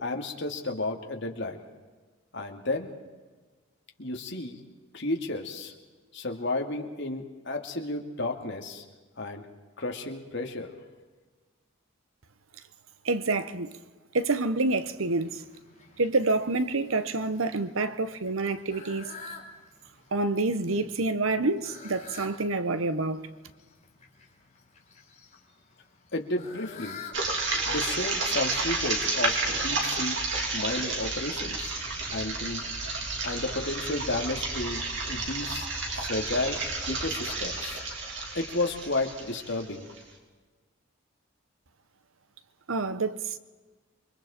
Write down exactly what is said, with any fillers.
I am stressed about a deadline. And then you see creatures surviving in absolute darkness and crushing pressure. Exactly. It's a humbling experience. Did the documentary touch on the impact of human activities on these deep sea environments? That's something I worry about. It did briefly. They showed some footage of deep sea mining operations and the, and the potential damage to these fragile ecosystems. It was quite disturbing. Ah, that's